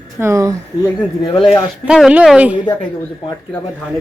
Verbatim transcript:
এই একদিন দিনের বেলায় আসবি তাহলে ওই দেখাই দেবো যে পাটকিরা বা ধানের